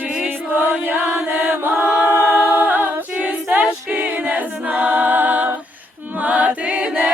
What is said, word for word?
Чи коня не мав, чи стежки не знав, мати не